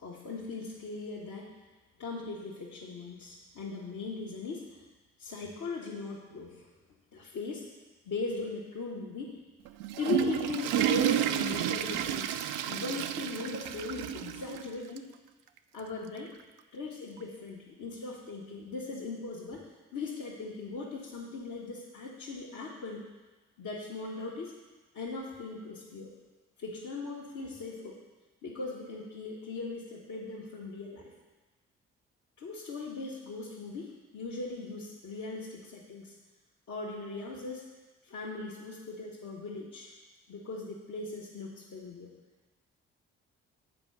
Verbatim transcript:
often feels scarier than completely fictional ones. And the main reason is psychology, not proof. The face based on the true movie immediately our brain treats it differently. Instead of thinking this is impossible, we start thinking what if something like this actually happened? That small doubt is enough to increase fear. Fictional movies feel safer because we can clearly separate them from real life. True story based ghost movie usually use realistic settings, ordinary houses, families, hospitals or village, because the places looks familiar.